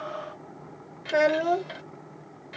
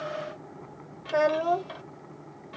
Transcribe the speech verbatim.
Mami.